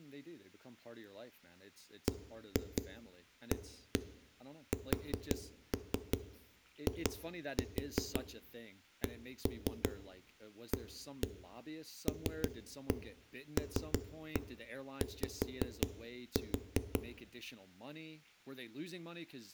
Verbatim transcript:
They do. They become part of your life, man. It's it's a part of the family, and it's I don't know. Like it just it, it's funny that it is such a thing, and it makes me wonder. Like, uh, was there some lobbyist somewhere? Did someone get bitten at some point? Did the airlines just see it as a way to make additional money? Were they losing money because